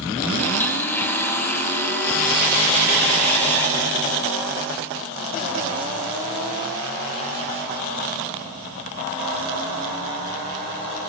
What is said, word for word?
(no speech)